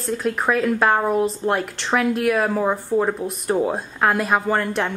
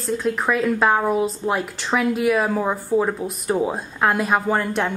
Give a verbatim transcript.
Basically, Crate and Barrel's like trendier, more affordable store, and they have one in Denver.